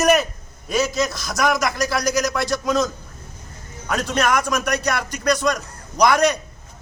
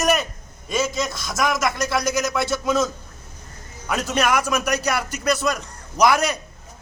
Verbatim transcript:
एक एक हजार दाखले काढले गेले पाहिजेत म्हणून, आणि तुम्ही आज म्हणताय की आर्थिक बेसवर वारे